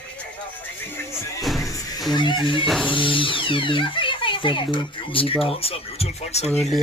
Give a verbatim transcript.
M G, M M, Chili, W, Viva, Aurelia.